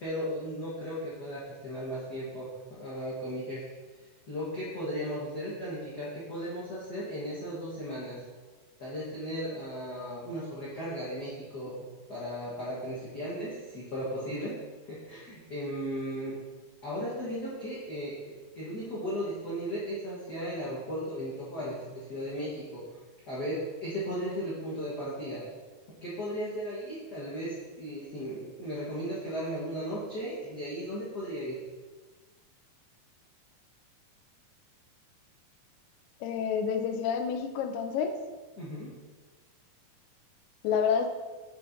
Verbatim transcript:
pero no creo que pueda gestionar más tiempo uh, con mi jefe. Lo que podríamos hacer es planificar qué podemos hacer en esas dos semanas. Tal vez tener uh, una sobrecarga de México para, para principiantes, si fuera posible. um, ahora estoy viendo que eh, el único vuelo disponible es hacia el aeropuerto Benito Juárez, de Ciudad de México. A ver, ese podría ser el punto de partida. ¿Qué podría hacer ahí? Tal vez, si, si me recomiendas quedarme alguna noche, de ahí, ¿dónde podría ir? Eh, desde Ciudad de México, entonces, uh-huh. La verdad